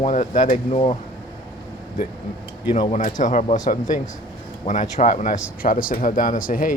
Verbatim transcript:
want that ignore the, you know, when I tell her about certain things, when I try when I try to sit her down and say, hey,